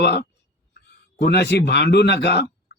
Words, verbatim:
कुणाशी भांडू नका,